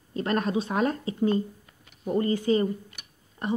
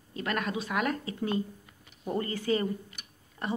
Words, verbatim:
يبقى انا هدوس على اتنين واقول يساوي اهو